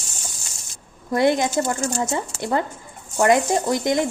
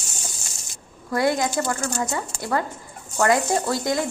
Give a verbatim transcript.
হয়ে গেছে পটল ভাজা। এবার কড়াইতে ওই তেলে